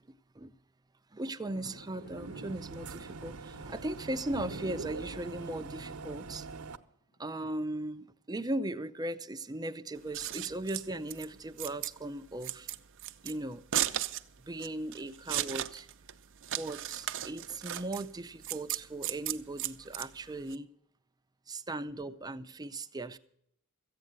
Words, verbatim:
Which one is harder? Which one is more difficult? I think facing our fears are usually more difficult. Um, living with regrets is inevitable. It's, it's obviously an inevitable outcome of, you know, being a coward, but it's more difficult for anybody to actually stand up and face their fears.